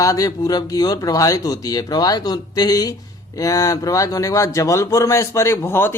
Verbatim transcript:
बाद ये पूरब की ओर प्रवाहित होती है। प्रवाहित होते ही प्रवाहित होने के बाद जबलपुर में इस पर एक बहुत ही